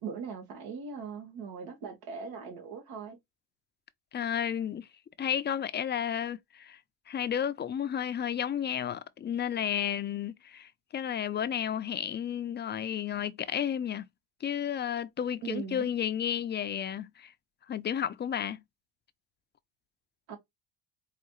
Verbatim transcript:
bữa nào phải ờ, ngồi bắt bà kể lại nữa thôi. À, thấy có vẻ là hai đứa cũng hơi hơi giống nhau nên là chắc là bữa nào hẹn ngồi ngồi kể thêm nha, chứ ờ, tôi chưởng Ừ. chương về nghe về ờ, hồi tiểu học của bà.